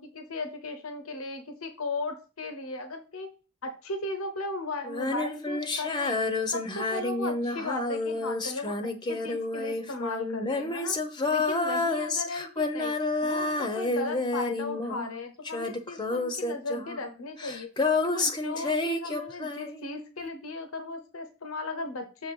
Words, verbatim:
कि किसी एजुकेशन के लिए, किसी कोर्स के लिए, अगर कि अच्छी चीज़ों के लिए हम mobile Running mobile from the use कर रहे हैं, shadows and तब तो चलो hiding वो in the अच्छी बात है कि हाँ hollows, चलो वो trying to अच्छी get चीज़ के लिए away इस्तेमाल from कर रहे हैं, है memories ना? of लेकिन वहीं us. अगर हम We're not नहीं उसका कोई alive गलत फायदा उठा रहे anymore. हैं तो हमें Tried to इस चीज़ को close उनकी that नज़र भी door. रखनी चाहिए कि वो Ghosts can जो चीज़ take your हमने जिस place. चीज़ के लिए दी, अगर वो इसका इस्तेमाल अगर बच्चे